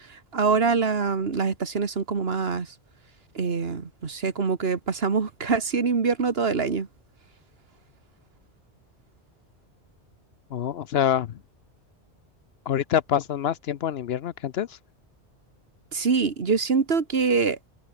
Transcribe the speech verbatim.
Ahora la- las estaciones son como más, eh, no sé, como que pasamos casi en invierno todo el año. O, o sea, ahorita pasas más tiempo en invierno que antes. Sí, yo siento que